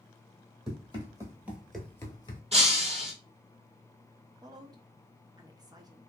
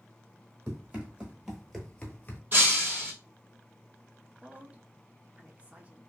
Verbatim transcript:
Bold and exciting.